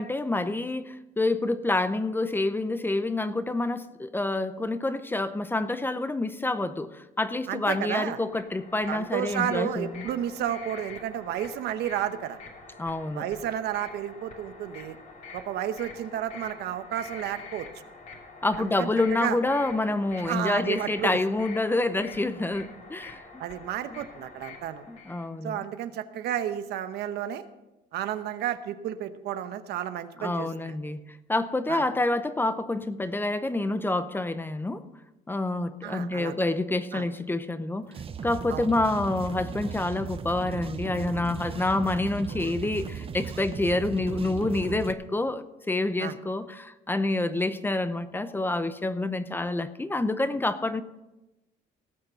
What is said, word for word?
అంటే మరీ ఇప్పుడు ప్లానింగ్, సేవింగ్, సేవింగ్ అనుకుంటే మన స్ ఆహ్, కొన్ని కొన్ని క్ష సంతోషాలు గూడా మిస్ అవ్వద్దు. అట్‌లీస్ట్ అంతే ఒక కదా! ఇయర్‌కి ఒక ట్రిప్ అయినా సరే సంతోషాలు ఎంజాయ్ చేయాలి. ఎప్పుడూ మిస్ అవ్వకూడదు. ఎందుకంటే వయసు మళ్ళీ రాదు కదా! అవును. వయసన్నది అలా పెరిగిపోతూ ఉంటుంది. ఒక వయసొచ్చిన తర్వాత మనకు ఆ అవకాశం లేకపోవచ్చు. అప్పుడు అందుకని డబ్బులున్నా చక్కగా గూడా మనము ఆ! ఎంజాయ్ అది చేసే మట్టుకు టైము ఉండదు, ఎనర్జీ ఉండదు. అది మారిపోతుంది అక్కడ అంతాను. సో, అవును. అందుకని చక్కగా ఈ సమయంలోనే ఆనందంగా ట్రిప్పులు పెట్టుకోవడం అనేది చాలా మంచి పని చేస్తున్నారు. అవునండి. కాకపోతే ఆ! ఆ తర్వాత పాప కొంచెం పెద్దగయ్యాక నేను జాబ్ జాయిన్ అయ్యాను. ఆహ్, ఆ! అంటే ఒక అలాగా. ఆ! ఎడ్యుకేషనల్ ఇన్‌స్టిట్యూషన్‌లో. కాకపోతే అవును. మా హస్బెండ్ చాలా గొప్పవారండి. ఆయన నా హ నా మనీ నుంచి ఏది ఎక్స్‌పెక్ట్ జేయరు. నీవు నువ్వు నీదే పెట్టుకో, సేవ్ ఆ! జేసుకో అని వదిలేసినారనమాట. సో, ఆ విషయంలో నేను చాలా లక్కీ. అందుకని ఇంక అప్పటి